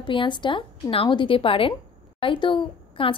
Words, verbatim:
পেঁয়াজটা নাও দিতে পারেন, তাই তো কাঁচা